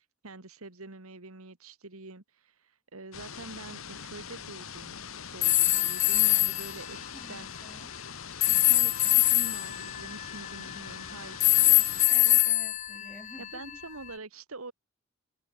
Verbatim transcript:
Kendi sebzemi, meyvemi yetiştireyim. Eee, zaten ben köyde doğdum, doğdum, büyüdüm. Yani böyle eskiden bir tane çizgi vardı, izlemişsiniz mi bilmiyorum. Haydi diye. Evet evet Ya biliyorum. ben tam olarak işte o